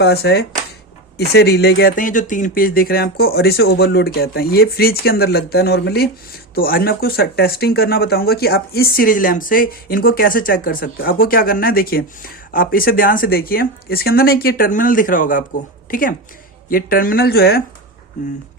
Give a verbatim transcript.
पास है, इसे रिले कहते हैं, जो तीन पेज दिख रहे हैं आपको, और इसे ओवरलोड कहते हैं। ये फ्रिज के अंदर लगता है नॉर्मली। तो आज मैं आपको टेस्टिंग करना बताऊंगा कि आप इस सीरीज लैंप से इनको कैसे चेक कर सकते हो। आपको क्या करना है, देखिए आप इसे ध्यान से देखिए, इसके अंदर ना एक ये टर्मिनल दिख रहा होगा आपको, ठीक है। ये टर्मिनल जो है